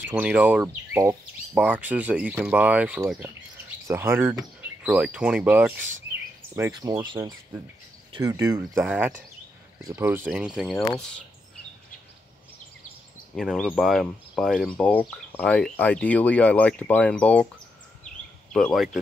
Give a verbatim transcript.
twenty dollar bulk boxes that you can buy for like a, it's a hundred for like twenty bucks. It makes more sense to, to do that as opposed to anything else. You know, to buy them, buy it in bulk. I ideally I like to buy in bulk, but like the